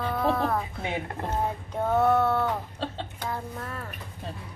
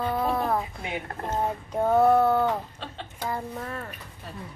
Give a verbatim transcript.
Nen. Ada. Sama.